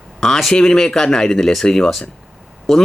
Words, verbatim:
ആശയവിനിമയക്കാരനായിരുന്നില്ലേ Sreenivasan?